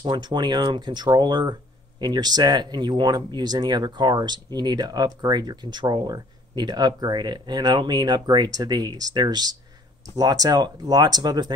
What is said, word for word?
one twenty ohm controller in your set and you want to use any other cars, you need to upgrade your controller. You need to upgrade it. And I don't mean upgrade to these. There's lots out, lots of other things